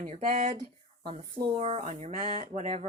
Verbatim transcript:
on your bed, on the floor, on your mat, whatever.